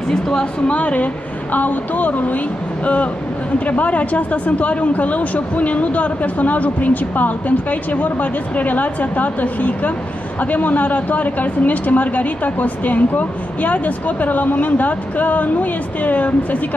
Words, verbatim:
Există o asumare a autorului. Întrebarea aceasta sunt oare un călău și o pune nu doar personajul principal, pentru că aici e vorba despre relația tată-fiică. Avem o naratoare care se numește Margarita Costenco. Ea descoperă la un moment dat că nu este, să zic